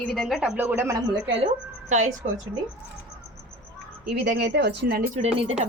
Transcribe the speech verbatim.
ఈ విధంగా టబ్లో కూడా మనం ములక్కాయలు కాయించుకోవచ్చండి. ఈ విధంగా అయితే వచ్చిందండి చూడండి. ఇంత